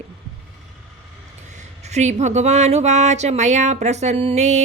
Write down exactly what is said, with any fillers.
श्रीभगवानुवाच मया प्रसन्ने